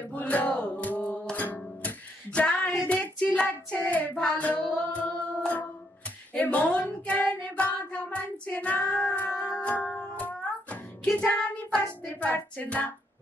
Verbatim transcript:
বলো যার দেখছি লাগছে ভালো এ মন কেন বাধা মানছে না কি জানি পারতে পারছে না